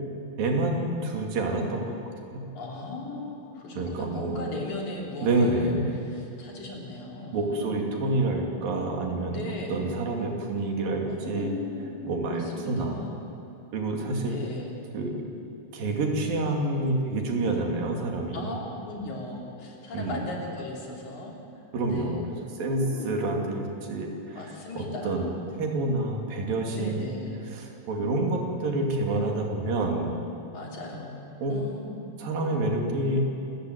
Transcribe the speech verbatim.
애만 두지 않았던 것 같거든요. 아. 그러니까 뭔가 내면의 무언가를 네네. 찾으셨네요. 목소리 톤이랄까 아니면 어떤 네. 사람의 분위기랄지 뭐 말투나 그리고 사실 네. 그 개그 취향이 되게 중요하잖아요, 사람이. 아 그럼요. 사람 음. 만나는 거에 있어서. 그럼요. 네. 그래서 센스라든지 어떤 맞습니다. 태도나 배려심 네네. 뭐 요런 것들을 개발하다 보면 맞아요. 어 음. 사람의 매력이